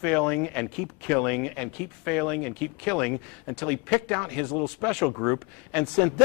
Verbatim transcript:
failing and keep killing and keep failing and keep killing until he picked out his little special group and sent them